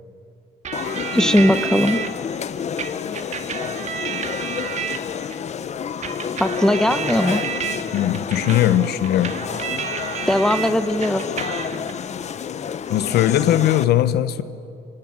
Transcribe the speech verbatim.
Düşün bakalım. Aklına gelmiyor mu? Düşünüyorum, düşünüyorum. Devam edebilirim. Söyle tabii, o zaman sen söyle.